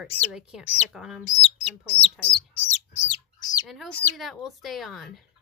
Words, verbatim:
so they can't pick on them and pull them tight. And hopefully that will stay on.